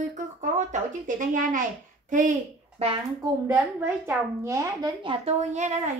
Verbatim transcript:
có, có tổ chức tiệc tay ga này thì bạn cùng đến với chồng nhé, đến nhà tôi nhé. Đó là